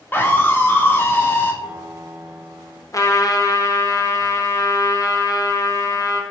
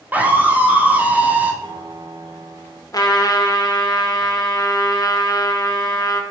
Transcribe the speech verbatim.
(no speech)